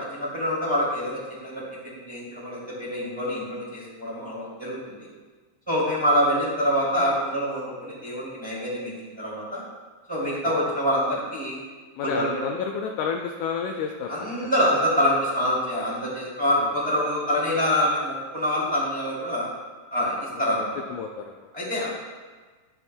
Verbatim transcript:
చిన్న పిల్లలుంటే వాళ్ళకేదైనా చిన్నగా టిఫిన్ చేయించడమో, లేకపోతే వేరే ఇంట్లోనే ఇంట్లోనే చేసుకోవడమో జరుగుతుంది. సో, మేము అలా వెళ్ళిన తర్వాత కుండలో వండుకొని దేవుడికి నైవేద్యం ఇచ్చిన తర్వాత, సో, మిగతా వచ్చిన వాళ్ళందరికీ మరి కొంచెం అక్కడందరూ కూడా తలంటి స్నానాలే చేస్తారు ఖచ్చితంగా. అందరూ అందరూ తలంటు స్నానం చేయాలి. అందరూ చేసి కా కొందరు తలనీలాలని మొక్కుకున్న వాళ్ళు తలనీలాలు కూడా ఆహ్, ఇస్తారనమాట. సిద్ధమవుతారు. అయితే